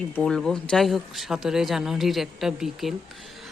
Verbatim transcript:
বলবো। যাই হোক, সতেরোই জানুয়ারির একটা বিকেল,